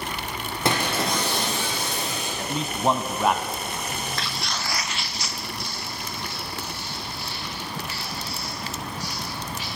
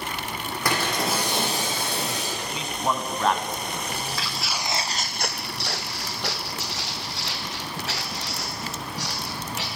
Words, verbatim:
At least one of the rabbits.